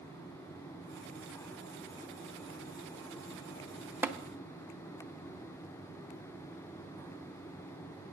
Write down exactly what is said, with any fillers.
(no speech)